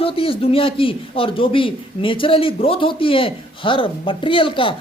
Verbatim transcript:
होती है इस दुनिया की और जो भी नेचुरली ग्रोथ होती है हर मटेरियल का,